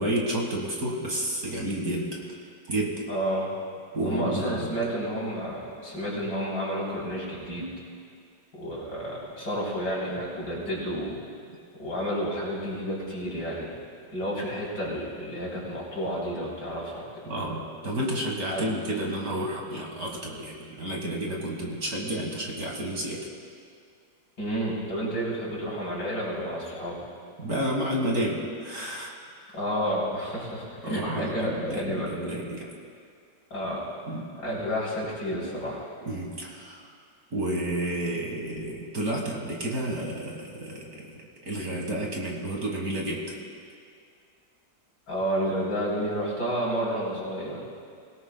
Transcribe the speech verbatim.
وايد شط مفتوح بس جميل جدا جدا. اه هم اصلا سمعت ان هم سمعت ان هم عملوا كورنيش جديد وصرفوا يعني هناك وجددوا وعملوا حاجات جديدة كتير، يعني اللي هو في الحتة اللي هي كانت مقطوعة دي لو تعرفها. اه طب انت شجعتني كده ان انا اروح يعني اكتر، يعني انا كده كده كنت متشجع، انت شجعتني زياده. امم طب انت ايه بتحب تروحوا مع العيلة ولا مع الصحاب؟ بقى مع المدام. اه اروح حاجة يعني مع بقى. المدام يعني. اه هيبقى احسن كتير الصراحة. مم. وطلعت قبل كده الغردقه كانت برضه جميله جدا. اه الغردقة دي رحتها مرة وانا صغير.